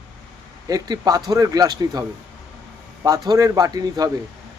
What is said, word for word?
একটি পাথরের গ্লাস নিতে হবে, পাথরের বাটি নিতে হবে,